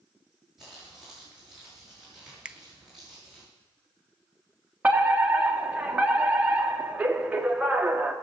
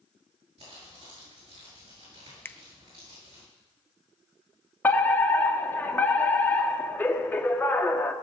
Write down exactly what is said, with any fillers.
This is a fire alarm.